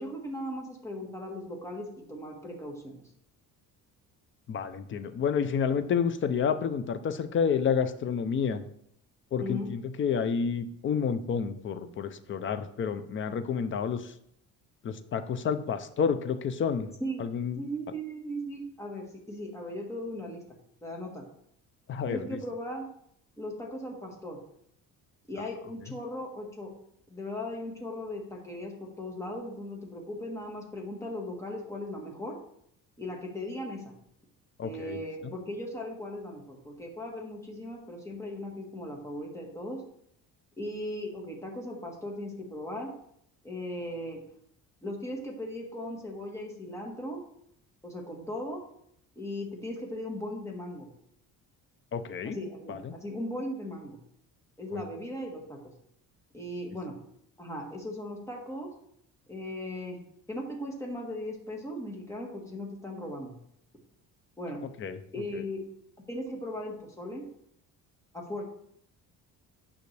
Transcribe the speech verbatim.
Yo creo que nada más es preguntar a los locales y tomar precauciones. Vale, entiendo. Bueno, y finalmente me gustaría preguntarte acerca de la gastronomía, porque Ujú. entiendo que hay un montón por, por explorar, pero me han recomendado los, los tacos al pastor, creo que son. Sí, sí, Algún... sí, A sí, sí, sí. A ver, sí, sí, a ver, yo te doy una lista, te anotan. a ver, Tienes que listo. probar los tacos al pastor. Y Ah, hay un ok. chorro, ocho, de verdad hay un chorro de taquerías por todos lados, entonces no te preocupes, nada más pregunta a los locales cuál es la mejor y la que te digan esa. Ok, Eh, listo. porque ellos saben cuál es la mejor, porque puede haber muchísimas, pero siempre hay una que es como la favorita de todos. Y, ok, tacos al pastor tienes que probar. eh, los tienes que pedir con cebolla y cilantro, o sea, con todo, y te tienes que pedir un boing de mango. Ok, Así, así, vale. así, un boing de mango. Es la Buen- bebida y los tacos. Y Listo. bueno, ajá, esos son los tacos. eh, que no te cuesten más de diez pesos mexicanos, porque si no te están robando. Bueno, Ok, ok. eh, tienes que probar el pozole a fuerza.